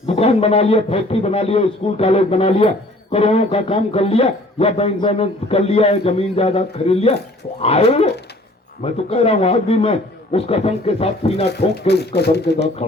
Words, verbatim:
दुकान बना लिया, फैक्ट्री बना लिया, स्कूल कॉलेज बना लिया, करोड़ों का काम कर लिया, या बैंक बैलेंस कर लिया है, जमीन जायदाद खरीद लिया, तो आए वो। मैं तो कह रहा हूं आज भी मैं उस कसम के साथ सीना ठोक के उस कसम के साथ खड़ा